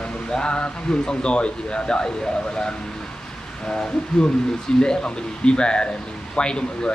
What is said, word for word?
Mình đã thắp hương xong rồi thì đợi gọi là thắp hương thì mình xin lễ và mình đi về để mình quay cho mọi người.